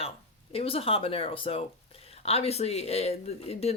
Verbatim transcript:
It was a habanero, so obviously it, it didn't